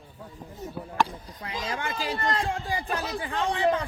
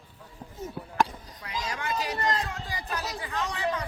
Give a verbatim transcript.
Finally, ever came to short to a challenge. How I pass